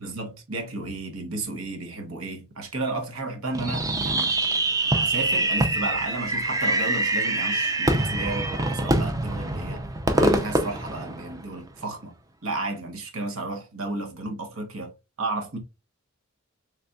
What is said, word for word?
بالظبط، بياكلوا ايه، بيلبسوا ايه، بيحبوا ايه. عشان كده انا اكتر حاجه بحبها ان انا يعني اسافر الف بقى العالم، اشوف حتى لو دوله مش لازم يعني مش مش اللي هي سواء بقى الدول اللي هي الدول اللي عايز تروحها بقى اللي هي الدول الفخمه، لا عادي ما عنديش مشكله مثلا اروح دوله في جنوب افريقيا اعرف